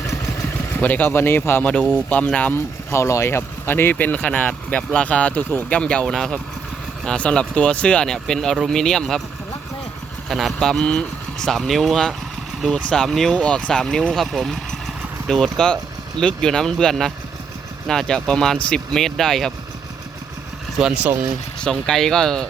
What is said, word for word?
สวัสดีครับวันนี้พามาดูปั๊มน้ำเผาลอยครับอันนี้เป็นขนาดแบบราคาถูกๆย่ำเยานะครับสำหรับตัวเสื้อเนี่ยเป็นอลูมิเนียมครับขนาดปั๊มสามนิ้วฮะดูดสามนิ้วออกสามนิ้วครับผมดูดก็ลึกอยู่นะเพื่อนๆนะน่าจะประมาณสิบเมตรได้ครับส่วนส่งส่งไกลก็